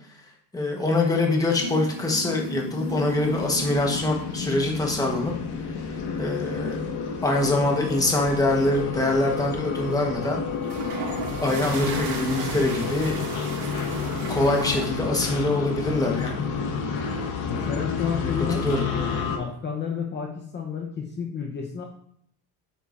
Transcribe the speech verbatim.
Ona göre bir göç politikası yapılıp, ona göre bir asimilasyon süreci tasarlanıp, aynı zamanda insani değerler, değerlerden de ödün vermeden, aynı Amerika gibi, İngiltere gibi kolay bir şekilde asimile olabilirler yani. Evet, Afganları ve Pakistanlıları kesinlikle ülkesine